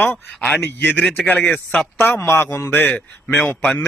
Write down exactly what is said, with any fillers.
అని ఎదిరించగలిగే సత్తా మాకుంది. మేము పంది